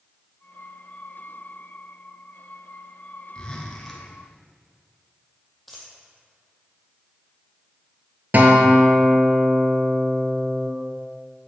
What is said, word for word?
(no speech)